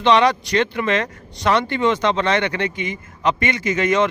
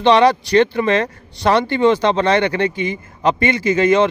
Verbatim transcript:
द्वारा क्षेत्र में शांति व्यवस्था बनाए रखने की अपील की गई है और